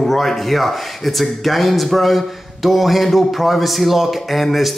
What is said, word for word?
right here. It's a Gainsborough door handle privacy lock, and there's